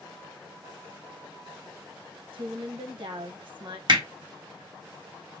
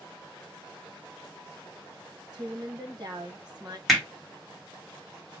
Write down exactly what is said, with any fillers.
Toolenden Dowd, Smart.